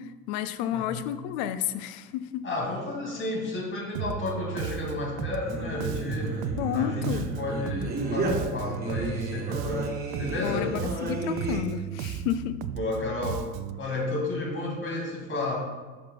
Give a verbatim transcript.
Mas foi uma ótima conversa. Ah, vamos fazer sim. Você depois me dá um toque quando estiver chegando mais perto, né? A gente, a Pronto. gente pode bater um papo aí, sem problema. Bora, Beleza? bora seguir trocando. Boa, Carol. Olha, então tudo de bom, depois a gente se fala.